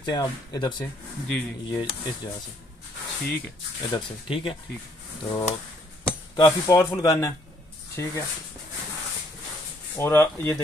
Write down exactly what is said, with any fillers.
से आप इधर से जी जी ये इस जगह से ठीक है, इधर से ठीक है ठीक है। तो काफी पावरफुल गन है ठीक है। और ये